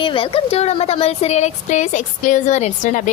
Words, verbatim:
Welcome to நம்ம Tamil serial express exclusive and instant update.